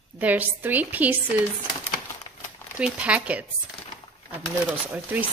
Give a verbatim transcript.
There's three pieces, three packets of noodles, or three